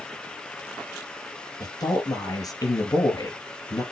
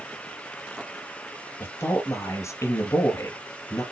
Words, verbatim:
The fault lies in the boy, not